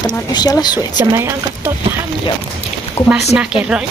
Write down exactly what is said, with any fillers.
Tämä on Ysialla Suitsa. Mä jään kattoo tähän jo. Kun mä, mä kerroin.